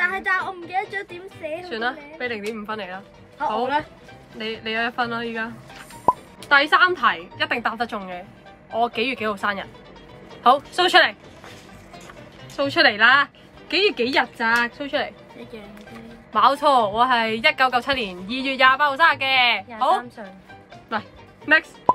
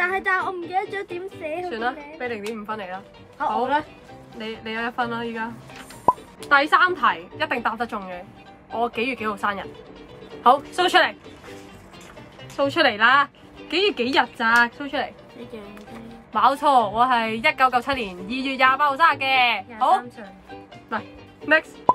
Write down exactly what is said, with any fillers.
但係但係我唔記得咗點寫。算啦，俾零點五分嚟啦。好咧，你你有一分啦依家。第三題一定答得中嘅。我幾月幾號生日？好，show出嚟，show出嚟啦。幾月幾日咋？show出嚟。一樣啲。冇錯，我係一九九七年二月廿八號生日嘅。廿三歲。嚟 ，next。